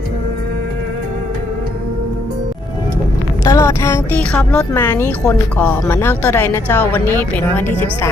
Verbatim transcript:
ตลอดทางที่ขับรถมานี่คนก่อมานั่งตัวใดนะเจ้าวันนี้เป็นวันที่สิบสาม